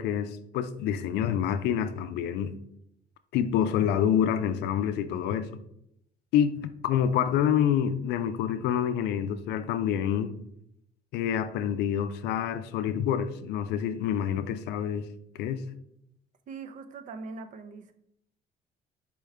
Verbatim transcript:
que es pues diseño de máquinas también, tipo soldaduras, ensambles y todo eso. Y como parte de mi, de mi currículum de ingeniería industrial también he aprendido a usar SolidWorks. No sé si, me imagino que sabes qué es. Sí, justo también aprendí.